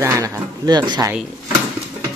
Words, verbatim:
ได้นะครับเลือกใช้